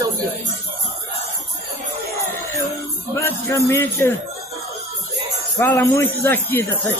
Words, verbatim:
Basicamente, fala muito daqui, dessa